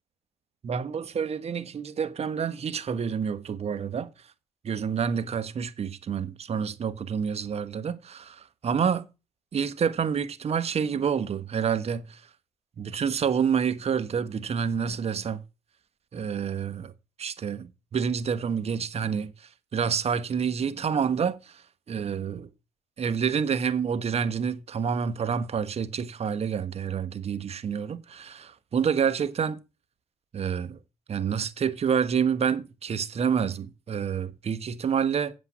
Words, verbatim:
Ben bu söylediğin ikinci depremden hiç haberim yoktu bu arada. Gözümden de kaçmış büyük ihtimal. Sonrasında okuduğum yazılarda da. Ama ilk deprem büyük ihtimal şey gibi oldu. Herhalde bütün savunma yıkıldı. Bütün hani nasıl desem eee, işte birinci depremi geçti, hani biraz sakinleyiciyi tam anda eee, evlerin de hem o direncini tamamen paramparça edecek hale geldi herhalde diye düşünüyorum. Bu da gerçekten ee, yani nasıl tepki vereceğimi ben kestiremezdim. Ee, büyük ihtimalle